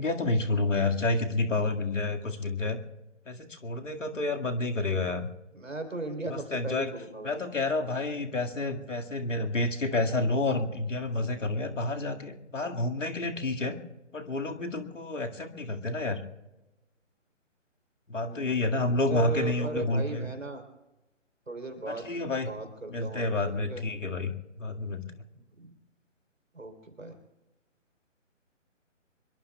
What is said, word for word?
गया तो नहीं छोड़ूंगा यार, चाहे कितनी पावर मिल जाए कुछ मिल जाए। ऐसे छोड़ने का तो यार मन नहीं करेगा यार। मैं तो इंडिया मस्त सबसे पहले एंजॉय। छोड़ूंगा मैं भाई। तो कह रहा हूँ भाई, पैसे पैसे में- बेच के पैसा लो और इंडिया में मजे करो यार। बाहर जाके बाहर घूमने के लिए ठीक है, बट वो लोग भी तुमको एक्सेप्ट नहीं करते ना यार। बात तो यही है ना, हम लोग वहां के चल नहीं होंगे अरे बोल भाई, के। मैं ना थोड़ी देर हाँ बाद ठीक है भाई, बात करता मिलते हूँ हैं बाद आपसे, में, ठीक है। ठीक है भाई। बाद में मिलते हैं। Okay bye.